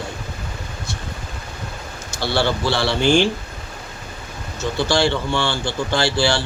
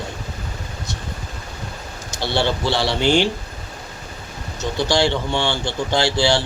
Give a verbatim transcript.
আল্লাহ রাব্বুল আলামিন যতটাই রহমান, যতটাই দয়ালু,